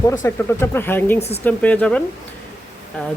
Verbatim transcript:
পরের সেক্টরটা হচ্ছে আপনার হ্যাঙ্গিং সিস্টেম পেয়ে যাবেন,